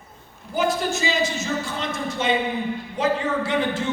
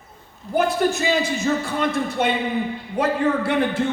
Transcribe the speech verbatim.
What's the chances you're contemplating what you're going to do